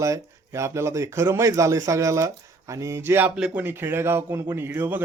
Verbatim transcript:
हे आपल्याला तर खरं माहीत झालंय सगळ्याला. आणि जे आपले कोणी खेडेगाव कोण कोणी व्हिडिओ बघत